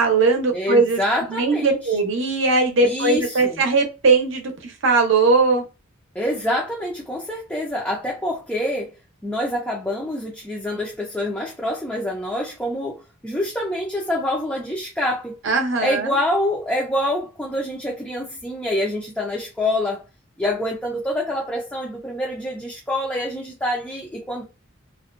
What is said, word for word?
falando coisas que nem Exatamente. deveria e depois até se Isso. arrepende do que falou. Exatamente, com certeza. Até porque nós acabamos utilizando as pessoas mais próximas a nós como justamente essa válvula de escape. É Aham. igual é igual quando a gente é criancinha e a gente tá na escola e aguentando toda aquela pressão do primeiro dia de escola e a gente tá ali e quando